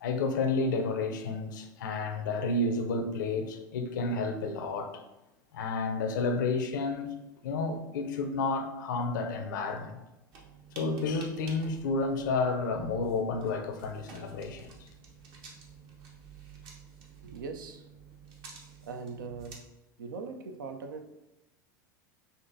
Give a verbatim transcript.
eco-friendly decorations and uh, reusable plates, it can help a lot. And the celebrations, you know, it should not harm that environment. So do you think students are uh, more open to eco-friendly celebrations? Yes, and uh, you know, like if alternate